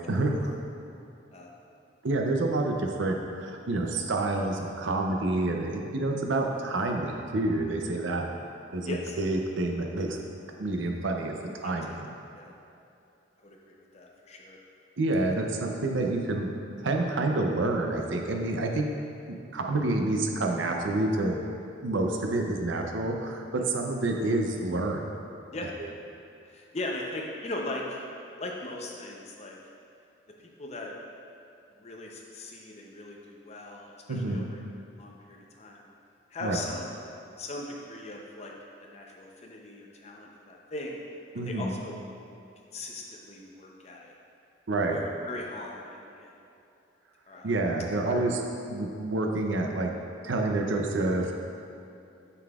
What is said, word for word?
Yeah, there's a lot of different, you know, styles of comedy, and it, you know, it's about timing too. They say that is a Yes. big thing that makes a comedian funny is the timing. Yeah, I would agree with that for sure. Yeah, that's something that you can can kind of learn, I think. I mean, I think comedy needs to come naturally to most of it is natural, but some of it is learned. Yeah. Yeah, and I think, you know, like like most things, like the people that really succeed and really do well, especially over Mhm. a long period of time, have Right. some some degree of like a natural affinity or talent for that thing, but they Mhm. also consistently work at it Right. very, very hard and, and uh, Yeah, they're always w working at, like, telling their jokes to